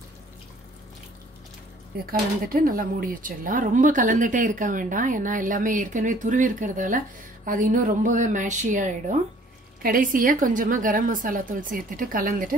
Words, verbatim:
இது கலந்துட்டு நல்லா மூடி வச்சிடலாம். ரொம்ப கலந்துட்டே இருக்க வேண்டாம், ஏன்னா எல்லாமே ஏற்கனவே துருவி இருக்கிறதால அது இன்னும் ரொம்பவே மேஷி ஆயிடும். கடைசியா கொஞ்சமா கரம் மசாலா தூள் சேர்த்துட்டு கலந்துட்டு